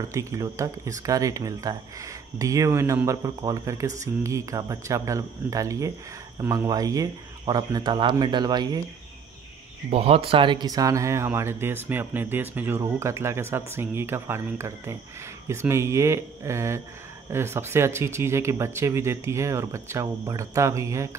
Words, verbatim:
प्रति किलो तक इसका रेट मिलता है। दिए हुए नंबर पर कॉल करके सिंगी का बच्चा आप डाल डालिए मंगवाइए और अपने तालाब में डलवाइए। बहुत सारे किसान हैं हमारे देश में, अपने देश में, जो रोहू कतला के साथ सिंगी का फार्मिंग करते हैं। इसमें ये सबसे अच्छी चीज़ है कि बच्चे भी देती है और बच्चा वो बढ़ता भी है।